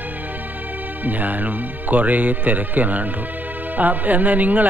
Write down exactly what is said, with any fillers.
ഞാനും കുറേ തിരക്കണുണ്ട്. എന്നാൽ നിങ്ങൾ